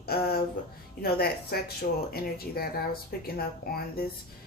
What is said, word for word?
of, you know, that sexual energy that I was picking up on. This